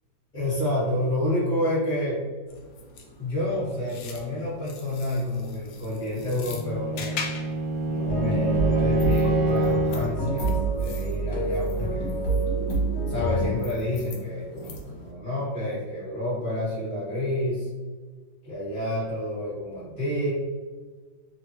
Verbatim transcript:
Exacto, lo único es que yo no sé, pero a mí en lo personal, como que el continente europeo me, me despierta ansias de ir allá, porque, ¿sabes? Siempre dicen que, no, que, que Europa es la ciudad gris, que allá todo es como Haití.